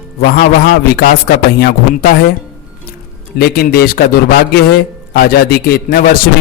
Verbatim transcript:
वहाँ वहाँ विकास का पहिया घूमता है। लेकिन देश का दुर्भाग्य है, आज़ादी के इतने वर्ष